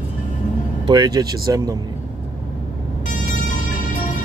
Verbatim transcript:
Pojedziecie ze mną.